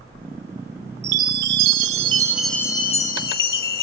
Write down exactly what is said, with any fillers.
(no speech)